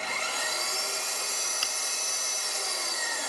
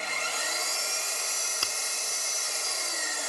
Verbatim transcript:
(no speech)